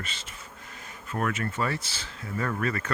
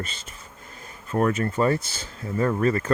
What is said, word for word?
First foraging flights, and they're really cooking.